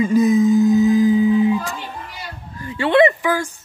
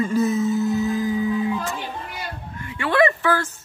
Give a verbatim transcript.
Neat. You want it first?